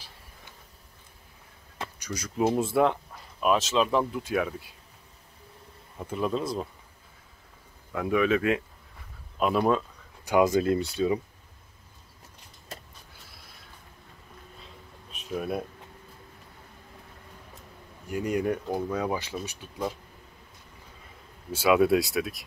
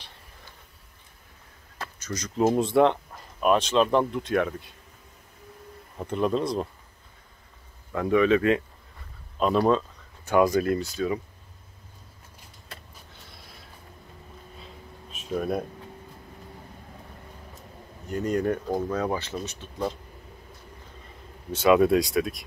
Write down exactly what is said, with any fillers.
Çocukluğumuzda ağaçlardan dut yerdik. Hatırladınız mı? Ben de öyle bir anımı tazeleyeyim istiyorum. Şöyle yeni yeni olmaya başlamış dutlar. Müsaade de istedik.